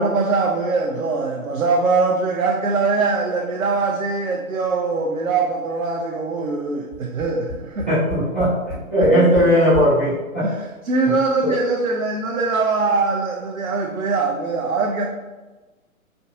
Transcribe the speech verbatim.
No pasaba muy bien, joder. Pasaba para no explicar que la veía, le miraba así y el tío miraba para otro lado así como uy, uy. Este viene por mí. Sí, no, no, no, no, no le daba, no, no, a ver, cuidado, cuidado, a ver qué.